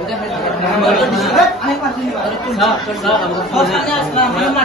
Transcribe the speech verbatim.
Saya